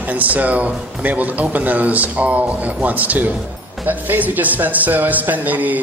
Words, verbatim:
And so I'm able to open those all at once too. That phase we just spent, so I spent maybe